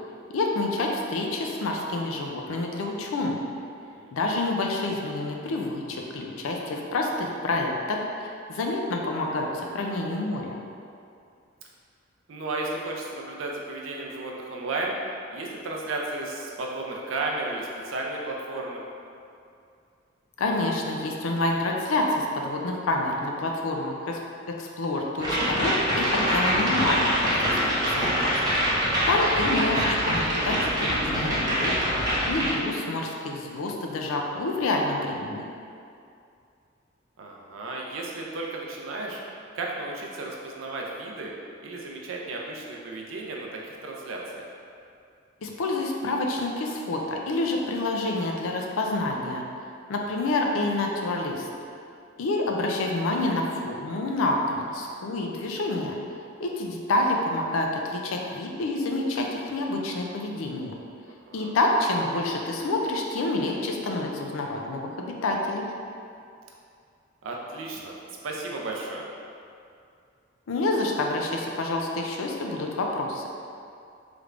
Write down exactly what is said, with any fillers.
и отмечать встречи с морскими животными для ученых. Даже небольшие изменения привычек или участие в простых проектах заметно помогают сохранению моря. Ну а если хочется наблюдать за поведением животных онлайн, есть ли трансляции с подводных камер или специальные платформы? Конечно, есть онлайн-трансляции с подводных камер на платформах эксплор точка ру и Океанариум. Там ты можешь наблюдать за поведением рыб, медуз, морских звезд и даже акул в реальном времени. Ага, если только начинаешь, как научиться распознавать виды или замечать необычное поведение на таких трансляциях? Используй справочники с фото или же приложения для распознания, например, iNaturalist, и обращай внимание на форму, на окраску и движение. Эти детали помогают отличать виды и замечать их необычное поведение. И так, чем больше ты смотришь, тем легче становится узнавать новых обитателей. Отлично, спасибо большое. Не за что, обращайся, пожалуйста, еще, если будут вопросы.